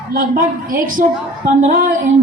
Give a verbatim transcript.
लगभग एक सौ पंद्रह